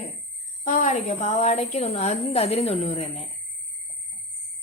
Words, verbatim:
പാവാടയ്ക്കോ? പാവാടയ്ക്ക് തൊണ്ണൂറ്, അതും അതിനും തൊണ്ണൂറ് തന്നെ.